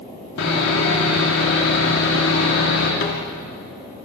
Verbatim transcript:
(no speech)